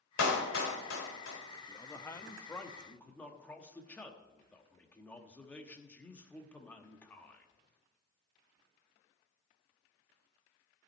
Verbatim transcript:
On the other hand, Brighton could not cross the Channel without making observations useful to mankind.